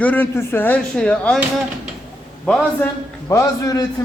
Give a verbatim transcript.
Görüntüsü, her şeye aynı. Bazen bazı üretim